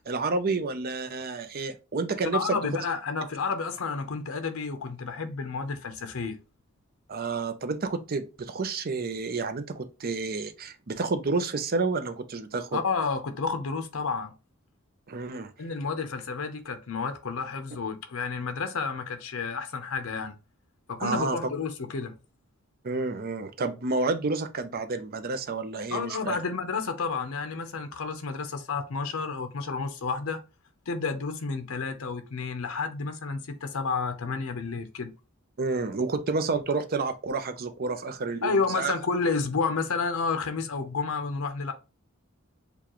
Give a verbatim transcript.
العربي ولا ايه؟ وانت في كان نفسك العربي تخش؟ بقى، انا في العربي اصلا انا كنت ادبي وكنت بحب المواد الفلسفيه. آه طب انت كنت بتخش، يعني انت كنت بتاخد دروس في الثانوي ولا ما كنتش بتاخد؟ اه كنت باخد دروس طبعا. مم. ان المواد الفلسفيه دي كانت مواد كلها حفظ و... يعني المدرسه ما كانتش احسن حاجه يعني، فكنا اه بنروح طب. دروس وكده. مم. طب مواعيد دروسك كانت بعد المدرسة ولا ايه؟ مش اه بعد فاهم. المدرسه طبعا، يعني مثلا تخلص مدرسه الساعه اتناشر او اتناشر ونص واحده، تبدا الدروس من تلاتة او اتنين لحد مثلا ستة سبعة تمانية بالليل كده. مم. وكنت مثلا تروح تلعب كورة، حجز كورة في آخر اليوم ايوه مثلا ساعات؟ كل اسبوع مثلا اه الخميس او الجمعه بنروح نلعب.